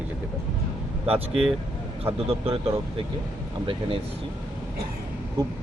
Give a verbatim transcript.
যেতে পারে। আজকে খাদ্য দপ্তরের তরফ থেকে আমরা এখানে এসেছি খুব